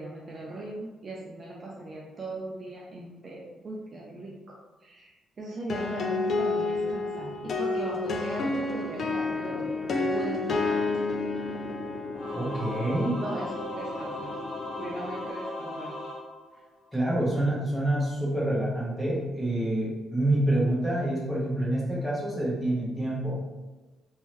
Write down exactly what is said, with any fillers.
a meter al ring y así me la pasaría todo un día entero. Uy, qué rico. Eso sería realmente para mí descansar. Y porque bajo el dedo podría quedarme dormida Ok. No, eso, descansar. Puramente descansar. Claro, suena, suena súper relajante. Eh, mi pregunta es, por ejemplo, en este caso se detiene el tiempo.